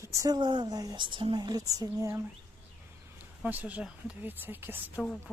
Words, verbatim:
Ціла алея з цими гліциниями. Ось уже, дивіться, які стовбури.